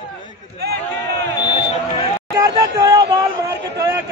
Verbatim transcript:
ਕਰਦੇ ਟੋਇਆ ਬਾਲ ਮਾਰ ਕੇ ਟੋਇਆ